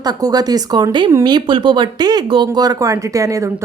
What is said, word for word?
తక్కువగా తీసుకోండి. మీ పులుపు బట్టి గోంగూర క్వాంటిటీ అనేది ఉంటుంది.